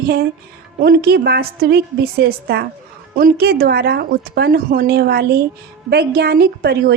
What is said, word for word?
है उनकी वास्तविक विशेषता, उनके द्वारा उत्पन्न होने वाली वैज्ञानिक परियोजना